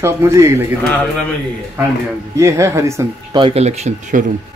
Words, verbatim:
Shop मुझे यही लगी। हाँ, अगला में यही है। हाँ जी हाँ जी, ये है हरिसन टॉय कलेक्शन शोरूम।